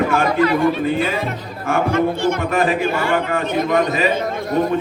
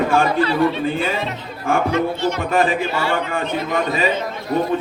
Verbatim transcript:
प्रकार की जरूरत नहीं है। आप लोगों को पता है कि बाबा का आशीर्वाद है, वो